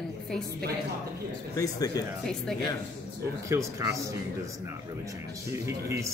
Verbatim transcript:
Face thicket. Face thicket. Face thicket. Yeah. Overkill's costume does not really change. He, he, he's